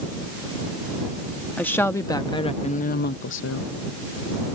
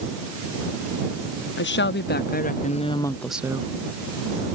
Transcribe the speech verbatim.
I shall be back, I reckon, in a month or so.